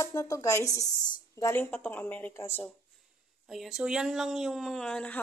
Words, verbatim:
na to guys is galing pa tong Amerika. So, ayan. So, yan lang yung mga